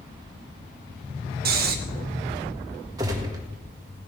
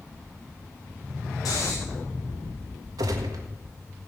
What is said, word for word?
(no speech)